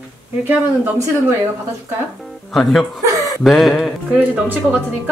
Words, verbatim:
이렇게 하면 넘치는 걸 얘가 받아줄까요? 아니요. 네. 그릇이 넘칠 것 같으니까